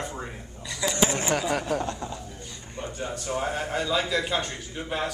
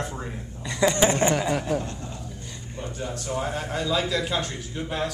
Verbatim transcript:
refereeing. No. But uh, so I, I like that country. It's a good basketball.